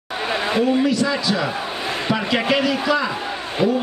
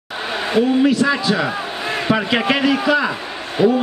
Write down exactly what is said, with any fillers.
Un missatge perquè quedi clar, un